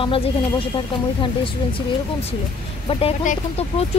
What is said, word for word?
আমরা যেখানে বসে থাকতাম ওইখানটা স্টুডেন্ট ছিল, এরকম ছিল। বাট এখন এখন তো প্রচুর